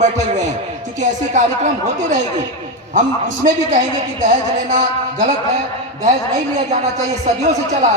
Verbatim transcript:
बैठे हुए हैं, क्योंकि ऐसे कार्यक्रम होते रहेंगे। हम उसमें भी कहेंगे कि दहेज लेना गलत है, दहेज नहीं लिया जाना चाहिए, सदियों से चला